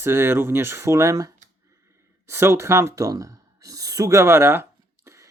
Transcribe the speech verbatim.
również Fulham, Southampton, Sugawara,